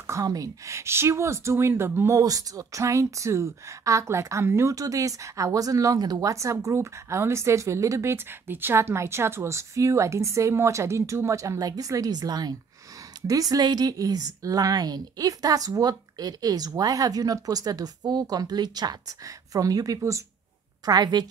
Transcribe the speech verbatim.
coming. She was doing the most, trying to act like I'm new to this. I wasn't long in the WhatsApp group. I only stayed for a little bit. The chat, my chat was few. I didn't say much. I didn't do much. I'm like, this lady is lying. This lady is lying. If that's what it is, why have you not posted the full complete chat from you people's private